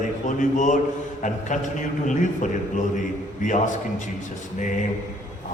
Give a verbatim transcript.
the holy word and continue to live for your glory. We ask in Jesus' name.